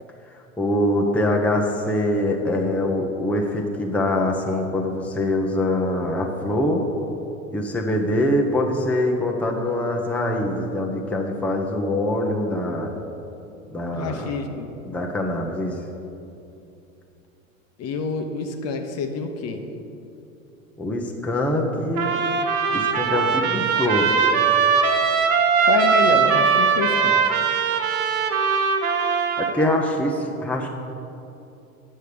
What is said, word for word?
O T H C é o, o efeito que dá assim quando você usa a flor, e o C B D pode ser encontrado nas raízes, né, onde que a gente faz o óleo da, O da, haxixe. da cannabis. Isso. E o, o skunk seria o quê? O skunk, skunk é um tipo de flor. Qual é melhor, o haxixe ou o skunk? É porque rachixe,